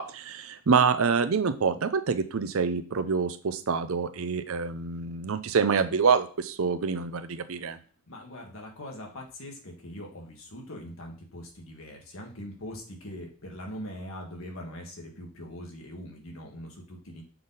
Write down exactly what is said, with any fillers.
Ma, ehm, dimmi un po', da quant'è che tu ti sei proprio spostato e, ehm, non ti sei mai abituato a questo clima, mi pare di capire? Ma guarda, la cosa pazzesca è che io ho vissuto in tanti posti diversi, anche in posti che per la nomea dovevano essere più piovosi e umidi, no? Uno su tutti in